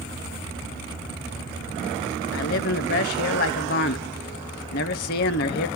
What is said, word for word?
I live in the brush here like a varmint, never seeing nor hear